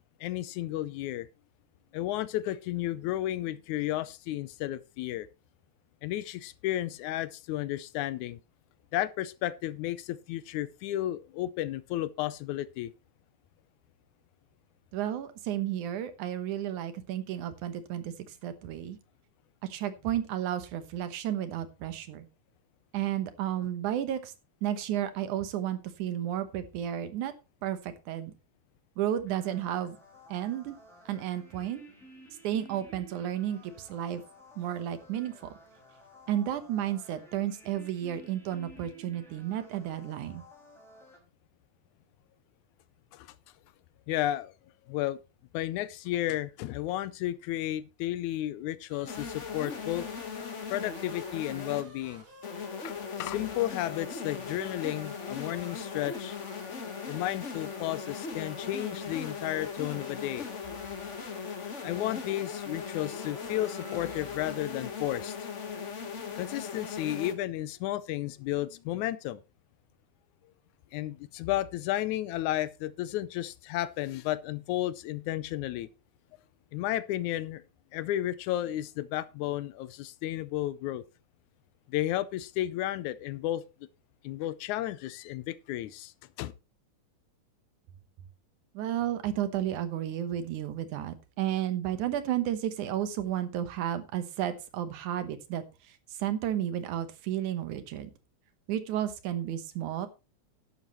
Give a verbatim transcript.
any single year. I want to continue growing with curiosity instead of fear, and each experience adds to understanding. That perspective makes the future feel open and full of possibility. Well, same here. I really like thinking of twenty twenty-six that way. A checkpoint allows reflection without pressure. And um, by next, next year, I also want to feel more prepared, not perfected. Growth doesn't have end, an end point. Staying open to learning keeps life more like meaningful. And that mindset turns every year into an opportunity, not a deadline. Yeah, well, by next year, I want to create daily rituals to support both productivity and well being. Simple habits like journaling, a morning stretch, or mindful pauses can change the entire tone of a day. I want these rituals to feel supportive rather than forced. Consistency, even in small things, builds momentum. And it's about designing a life that doesn't just happen but unfolds intentionally. In my opinion, every ritual is the backbone of sustainable growth. They help you stay grounded in both in both challenges and victories. Well, I totally agree with you with that. And by twenty twenty-six, I also want to have a set of habits that center me without feeling rigid. Rituals can be small,